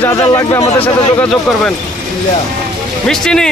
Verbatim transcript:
যা যা লাগবে আমাদের সাথে যোগাযোগ করবেন। মিষ্টি